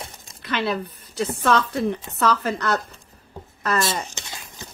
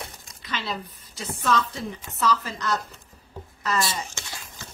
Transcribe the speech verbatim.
kind of just soften, soften up uh,